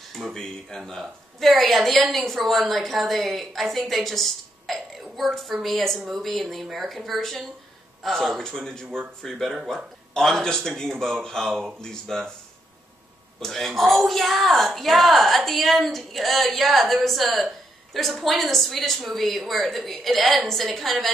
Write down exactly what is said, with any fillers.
movie and the... Very, yeah, the ending for one, like how they, I think they just, it worked for me as a movie in the American version. Um, Sorry, which one did you work for you better? What? I'm uh, just thinking about how Lisbeth was angry. Oh, yeah, yeah, yeah. At the end, uh, yeah, there was a, there's a point in the Swedish movie where it ends and it kind of ends